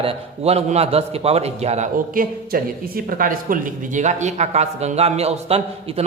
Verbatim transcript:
One गुना दस के power ग्यारह। ओके, चलिए इसी प्रकार इसको लिख दीजिएगा। एक आकाशगंगा में औसतन इतना